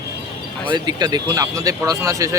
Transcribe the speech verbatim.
আমাদের দিকটা দেখুন, আপনাদের পড়াশোনা শেষ